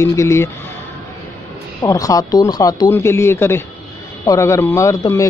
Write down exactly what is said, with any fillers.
इनके लिए, और ख़ातून ख़ातून के लिए करे, और अगर मर्द में